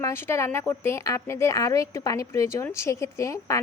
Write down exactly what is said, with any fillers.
মাংসটা রান্না করতে আপনাদের আরও একটু পানি প্রয়োজন, সেক্ষেত্রে পানি